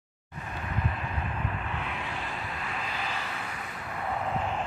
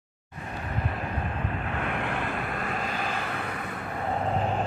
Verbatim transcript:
(no speech)